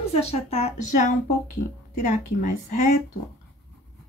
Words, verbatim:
Vamos achatar já um pouquinho. Tirar aqui mais reto, ó.